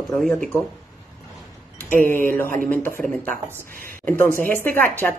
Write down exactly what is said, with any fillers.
probiótico, eh, los alimentos fermentados. Entonces este gacha